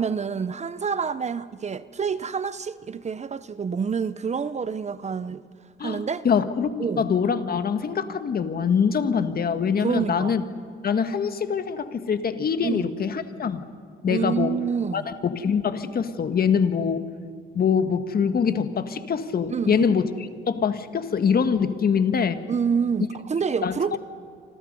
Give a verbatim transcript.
그러면은 한 사람의 이게 플레이트 하나씩 이렇게 해가지고 먹는 그런 거를 생각하는 하는데 야, 그러니까 오 너랑 나랑 생각하는 게 완전 반대야. 왜냐면 그러니까 나는 나는 한식을 생각했을 때 일 인 이렇게 음 한상. 내가 뭐 나는 뭐 음 비빔밥 시켰어. 얘는 뭐 뭐 뭐 불고기 덮밥 시켰어. 음 얘는 뭐 제육덮밥 시켰어. 이런 느낌인데 음 이게 근데 난 그렇게 처음